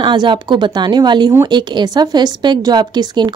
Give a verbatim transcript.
आज आपको बताने वाली हूँ एक ऐसा फेस पैक जो आपकी स्किन